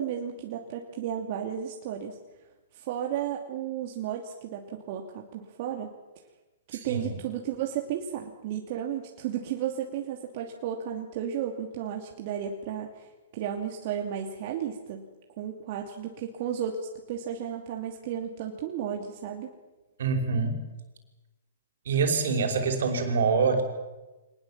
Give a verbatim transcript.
mesmo que dá para criar várias histórias. Fora os mods que dá para colocar por fora, que tem de Sim. tudo que você pensar. Literalmente, tudo que você pensar você pode colocar no teu jogo. Então, acho que daria para criar uma história mais realista com o quatro do que com os outros, que o pessoal já não tá mais criando tanto mod, sabe? Uhum. E assim, essa questão de mod